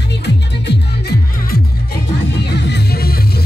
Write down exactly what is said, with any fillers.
(no speech)